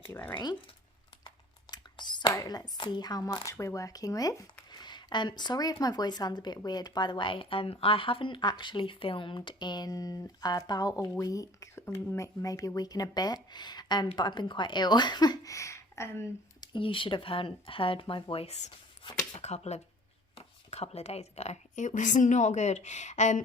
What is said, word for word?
February. So let's see how much we're working with. Um, sorry if my voice sounds a bit weird, by the way. Um, I haven't actually filmed in about a week, maybe a week and a bit, um, but I've been quite ill. um, you should have heard, heard my voice a couple of couple of days ago. It was not good. Um,